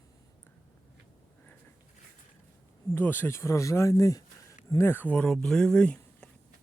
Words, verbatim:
Досить врожайний, не хворобливий.